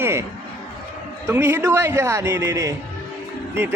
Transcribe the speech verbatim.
นี่ตรงนี้ด้วยจ้ะนี่นี่นี่นี่